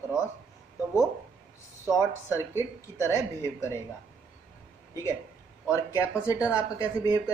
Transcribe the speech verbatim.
Cross, तो वो short circuit की तरह बिहेव करेगा, ठीक है। और कैपेसिटर आपका कैसे बिहेव